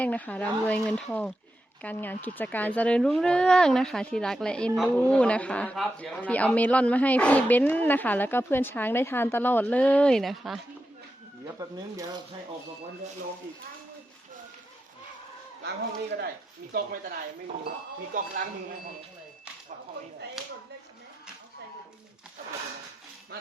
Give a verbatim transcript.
นะคะร่ำรวยเงินทองการงานกิจการเจริญรุ่งเรืองนะคะที่รักและเอ็นดูนะคะที่เอาเมลอนมาให้พี่เบ้นนะคะแล้วก็เพื่อนช้างได้ทานตลอดเลยนะคะเดี๋ยวแป๊บนึงเดี๋ยวให้ออกมาวันเยอะลงอีกล้างห้องนี้ก็ได้มีก๊อกไม่ตะไดไม่มีมีก๊อกล้างมือในห้องข้างในห้องนี้